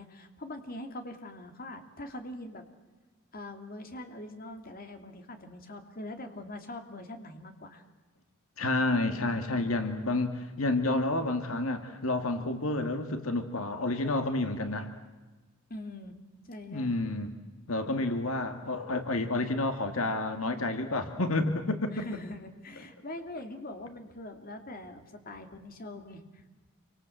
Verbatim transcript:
เพราะบางทีให้เขาไปฟังอ่ะเขาอาจถ้าเขาได้ยินแบบเอ่อเวอร์ชันออริจินอลแต่แรกบางทีเขาอาจจะไม่ชอบคือแล้วแต่คนว่าชอบเวอร์ชันไหนมากกว่าใช่ใช่ใช่อย่างบางอย่างยอมรับว่าบางครั้งอ่ะเราฟังโคเวอร์แล้วรู้สึกสนุกกว่าออริจินอลก็มีเหมือนกันนะอืมใช่ใช่อืมเราก็ไม่รู้ว่าไอไอออริจินอลเขาจะน้อยใจหรือเปล่า ไม่ก็อย่างที่บอกว่ามันคือแบบแล้วแต่สไตล์คนที่ชอบไง